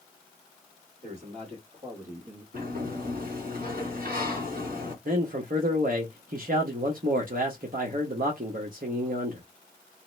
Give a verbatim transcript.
There is a magic quality in... Then, from further away, he shouted once more to ask if I heard the mockingbird singing yonder.